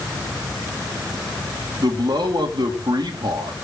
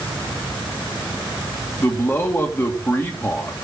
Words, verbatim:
The blow of the free pause